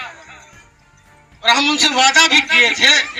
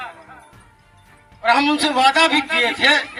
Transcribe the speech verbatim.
और हम उनसे वादा भी किए थे